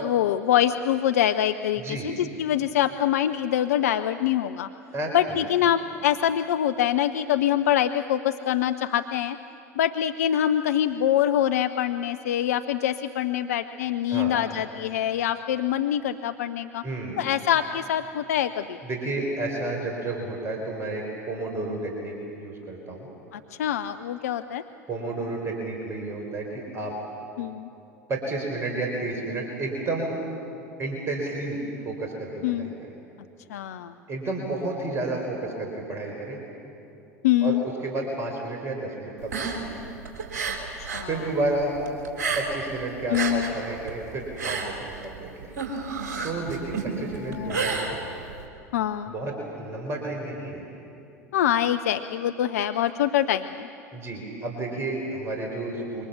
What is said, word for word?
वो voice proof हो जाएगा एक तरीके से, जी, जिसकी वज़ह से आपका माइंड इधर-उधर डाइवर्ट नहीं होगा। बट हाँ, लेकिन आप ऐसा भी तो होता है ना कि कभी हम पढ़ाई पे फ़ोकस करना चाहते हैं, बट लेकिन हम कहीं बोर हो रहे हैं पढ़ने से या फिर जैसे ही पढ़ने बैठते हैं नींद आ हाँ, जाती है या फिर मन नहीं करता पढ़ने का। तो हुँ। ऐसा आपके साथ होता है कभी? देखिए, ऐसा जब-जब होता है तो मैं एक पोमोडोरो टेक्निक यूज़ करता हूँ। अच्छा, वो क्या होता है? पोमोडोरो टेक्निक में ये होता है कि आप हुँ। पच्चीस मिनट या तीस मिनट एकदम इंटेंसली फ़ोकस करके पढ़ाई हुँ। करें। अच्छा। एकदम बहुत ही ज़्यादा फ़ोकस करके पढ़ाई करें और हुँ। उसके बाद पाँच मिनट या दस मिनट का ब्रेक लें। अच्छा। फिर दोबारा पच्चीस मिनट के आस-पास पढ़ाई करें, फिर पाँच दस मिनट का ब्रेक लें। तो देखिए पच्चीस मिनट जो है ना, हाँ। बहुत लंबा टाइम नहीं है। हाँ, एग्ज़ैक्टली वो तो है, बहुत छोटा टाइम है। जी, अब देखिए हमारे जो स्कूल